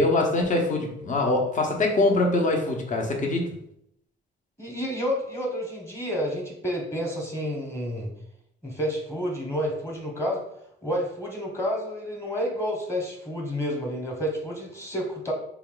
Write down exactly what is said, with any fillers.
Eu bastante iFood, ah, faço até compra pelo iFood, cara, você acredita? E, e, e outro, e outro, hoje em dia, a gente pe- pensa assim em, em fast food, no iFood no caso. O iFood, no caso, ele não é igual os fast foods mesmo ali, né? O fast food, você tá